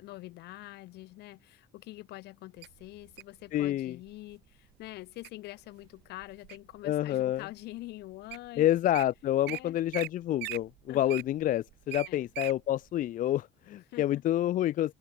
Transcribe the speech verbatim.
novidades, né, o que que pode acontecer, se você pode Sim. ir, né, se esse ingresso é muito caro, já tem que começar a Aham. juntar o dinheirinho antes, Exato, eu amo quando né. eles já divulgam o valor do ingresso, que você já É. pensa: "Ah, eu posso ir", ou que é muito ruim quando